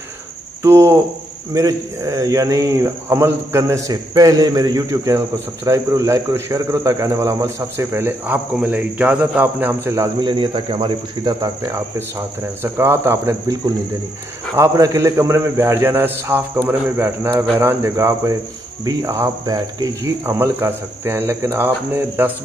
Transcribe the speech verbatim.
तो मेरे यानी अमल करने से पहले मेरे यूट्यूब चैनल को सब्सक्राइब करो, लाइक करो, शेयर करो, ताकि आने वाला अमल सबसे पहले आपको मिले। इजाज़त आपने हमसे लाजमी लेनी है ताकि हमारी पुशीदा ताकतें आपके साथ रहें। ज़कात आपने बिल्कुल नहीं देनी। आपने अकेले कमरे में बैठ जाना है, साफ कमरे में बैठना है, वैरान जगह पे भी आप बैठ के ये अमल कर सकते हैं, लेकिन आपने दस